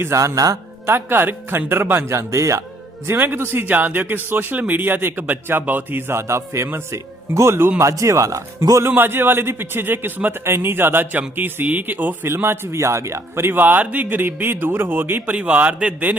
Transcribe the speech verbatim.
ਜਾਣ ਨਾ ਤਾਂ ਘਰ ਖੰਡਰ ਬਣ ਜਾਂਦੇ ਆ। ਜਿਵੇਂ ਕਿ ਤੁਸੀਂ ਜਾਣਦੇ ਹੋ ਕਿ ਸੋਸ਼ਲ ਮੀਡੀਆ ਤੇ ਇੱਕ ਬੱਚਾ ਬਹੁਤ ਹੀ ਜ਼ਿਆਦਾ ਫੇਮਸ ਹੈ, ਗੋਲੂ ਮਾਝੇਵਾਲਾ। ਗੋਲੂ ਮਾਝੇਵਾਲੇ ਦੀ ਪਿੱਛੇ ਜੇ ਕਿਸਮਤ ਇੰਨੀ ਜ਼ਿਆਦਾ ਚਮਕੀ ਸੀ ਕਿ ਉਹ ਫਿਲਮਾਂ 'ਚ ਵੀ ਆ ਗਿਆ। ਪਰਿਵਾਰ ਦੀ ਗਰੀਬੀ ਦੂਰ ਹੋ ਗਈ, ਪਰਿਵਾਰ ਦੇ ਦਿਨ